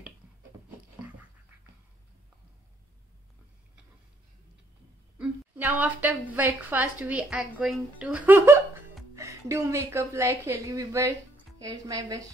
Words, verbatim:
Now after breakfast we are going to do makeup like Hailey Bieber. Here's my best